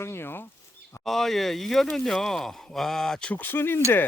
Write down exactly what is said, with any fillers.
아, 예, 이거는요, 와, 죽순인데